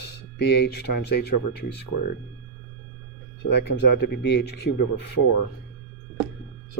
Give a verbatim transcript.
bh times h over two squared. So that comes out to be bh cubed over four.